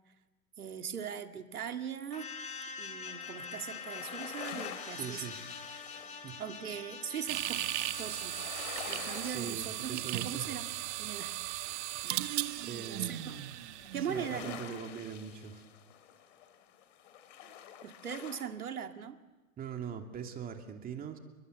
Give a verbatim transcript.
eh, ciudades de Italia, y como está cerca de Suiza, sí, sí. Aunque Suiza es costoso, en cambio de nosotros, ¿cómo será? Eh, ¿Qué moneda es? Ustedes usan dólar, ¿no? No, no, no, pesos argentinos.